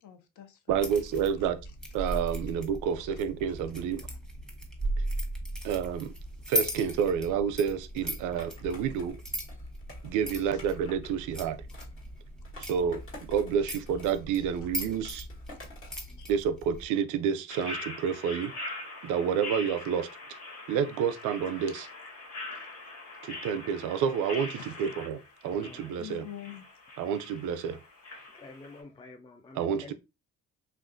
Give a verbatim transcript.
Oh, that's fine. Bible says that um, in the book of Second Kings, I believe, um, First Kings, sorry, the Bible says uh, the widow gave Elijah the little she had. So God bless you for that deed, and we use this opportunity, this chance to pray for you that whatever you have lost, let God stand on this to turn things. Also, I want you to pray for her. I want you to bless her. I want you to bless her. I want you to.